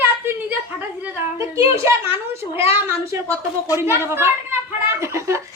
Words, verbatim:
তুই নিজে ফাটা ছিড়ে দাও তো কি হইছে মানুষ হয়া মানুষের কর্তব্য করি না রে বাবা